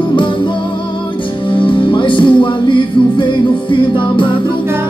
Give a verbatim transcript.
Uma noite, mas o alívio vem no fim da madrugada.